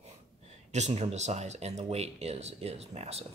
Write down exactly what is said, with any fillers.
just in terms of size, and the weight is is massive.